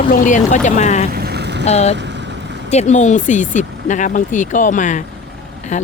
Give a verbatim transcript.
โรงเรียนก็จะมาเอ่อเจ็ดโมงสี่สิบนะคะบางทีก็มา